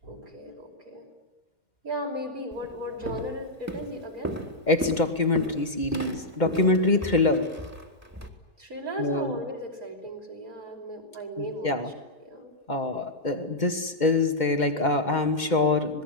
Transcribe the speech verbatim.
Okay, okay. Yeah, maybe. What what genre it is again? It's documentary series, documentary thriller. Thrillers are Uh, always exciting, so yeah, I may, I may yeah. watch. Yeah. Uh, uh, this is the like uh, I'm sure